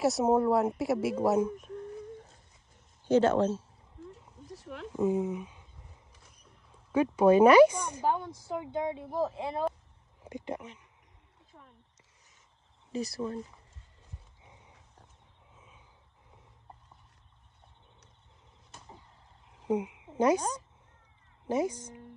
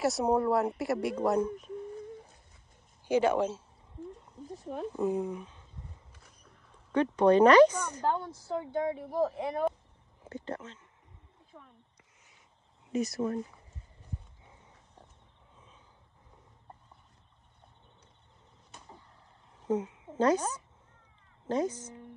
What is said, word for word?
pick a small one. Pick a big one. Here, that one. This one? Mm. Good boy. Nice? Mom, that one's so dirty. Look, and oh. Pick that one. Which one? This one. Mm. Nice? Nice? Mm.